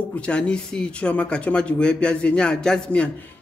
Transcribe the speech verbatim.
kuchanisi choma kachoma jiwe biaze nya Jasmine